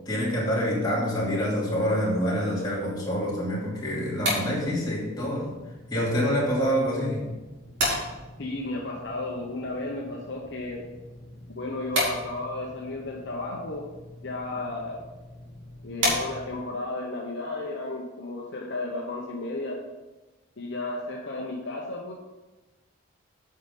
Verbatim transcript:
Tienes que andar evitando salir a esas horas, en lugares de hacer algo solos también, porque la maldad existe y todo. ¿Y a usted no le ha pasado algo así? Sí, me ha pasado, una vez me pasó que, bueno, yo acababa de salir del trabajo, ya eh, era la temporada de Navidad, eran como cerca de las once y media, y ya cerca de mi casa, pues,